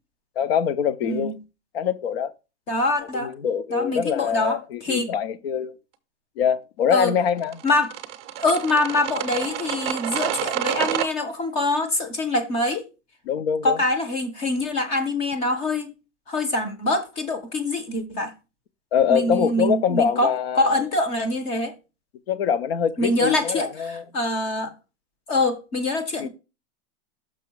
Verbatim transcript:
Có, có, mình cũng đọc truyện luôn, Ừm. khá thích bộ đó. Đó, Một trong đó, những bộ, đó, kiểu, mình rất thích bộ là đó. huyền huyền Thì thoại ngày xưa luôn. Yeah, bộ đó Ừ, anime hay mà. mà ừ, mà mà bộ đấy thì giữa truyện với anime nó cũng không có sự chênh lệch mấy. Đúng, đúng, Có đúng. cái là hình hình như là anime nó hơi hơi giảm bớt cái độ kinh dị thì phải. Ờ, ờ, có một Mình số cái mình phân mình đoạn có mà có ấn tượng là như thế. một số cái đoạn mà nó hơi Mình nhớ creepy, là nó chuyện, làm nó ờ, ừ, mình nhớ là chuyện